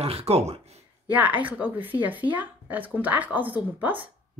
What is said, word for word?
gekomen? Ja, eigenlijk ook weer via via. Het komt eigenlijk altijd op mijn pad.